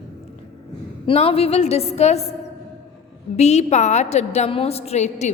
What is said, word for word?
Now we will discuss B part, demonstrative.